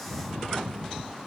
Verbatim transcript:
(no speech)